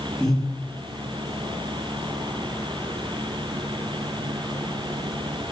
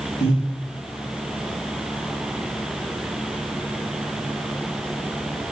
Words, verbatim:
Hmm.